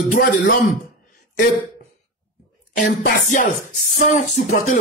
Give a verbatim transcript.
droits de l'homme est impartial, sans supporter le